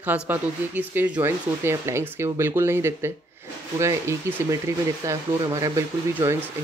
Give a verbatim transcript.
खास बात होती है कि इसके जो जॉइंट्स होते हैं प्लैंक्स के वो बिल्कुल नहीं दिखते, पूरा एक ही सिमेट्री में दिखता है फ्लोर हमारा, बिल्कुल भी जॉइंट्स